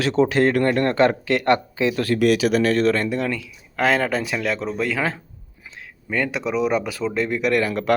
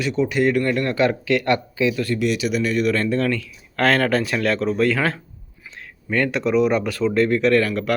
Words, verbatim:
ਤੁਸੀਂ ਕੋਠੇ ਜਿਹੜੀਆਂ ਜਿਹੜੀਆਂ ਕਰਕੇ ਅੱਕ ਕੇ ਤੁਸੀਂ ਵੇਚ ਦਿੰਦੇ ਹੋ ਜਦੋਂ ਰਹਿੰਦੀਆਂ ਨਹੀਂ। ਐਂ ਨਾ ਟੈਨਸ਼ਨ ਲਿਆ ਕਰੋ ਬਈ, ਹੈ ਨਾ। ਮਿਹਨਤ ਕਰੋ, ਰੱਬ ਤੁਹਾਡੇ ਵੀ ਘਰੇ ਰੰਗ ਪਾ